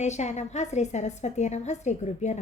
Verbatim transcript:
గణేశాయ నమః. శ్రీ సరస్వతి నమః. శ్రీ గురుభ్యో నమః.